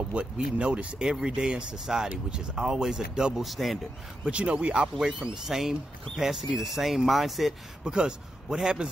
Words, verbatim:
what we notice every day in society, which is always a double standard. But you know, we operate from the same capacity, the same mindset, because what happens